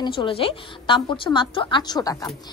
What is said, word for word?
চলে যাই, দাম পড়ছে মাত্র আটশো টাকা।